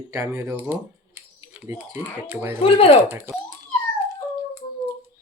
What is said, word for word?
এটা আমিও দেবো, দিচ্ছি একটু বাইরে থাকো।